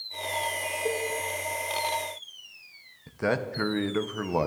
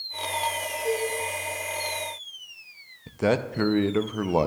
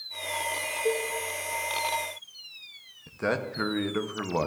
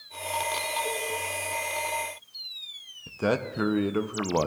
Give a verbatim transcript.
That period of her life